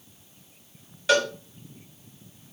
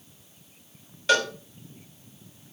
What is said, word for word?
(no speech)